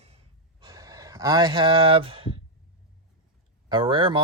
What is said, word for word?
I have a rare